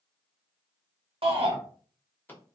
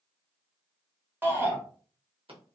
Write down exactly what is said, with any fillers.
(no speech)